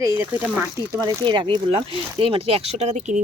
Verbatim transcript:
এই দেখো এটা মাটি, তোমাদেরকে এর আগেই বললাম যে এই মাটিটা একশো টাকাতে কিনে